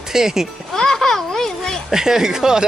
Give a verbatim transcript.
Dang. Oh, wait, wait. There we go.